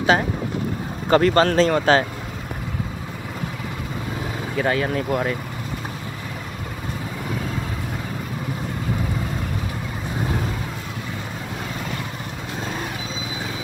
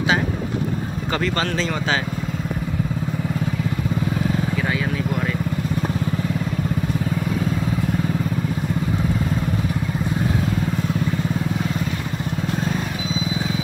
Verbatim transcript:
होता है, कभी बंद नहीं होता है। किराया नहीं को अरे